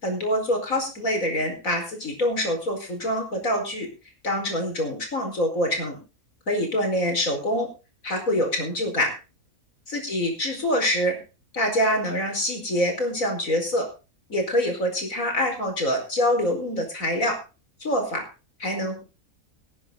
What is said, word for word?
很多做 cosplay 的人把自己动手做服装和道具当成一种创作过程，可以锻炼手工，还会有成就感。自己制作时，大家能让细节更像角色，也可以和其他爱好者交流用的材料、做法，还能